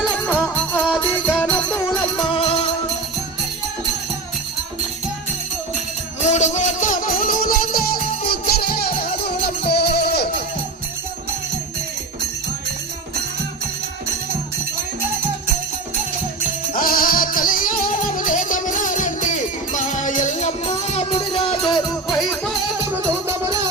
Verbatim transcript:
కళ్యాణం చేద్దామరా రండి మా ఎల్లమ్మ ముడిరాదు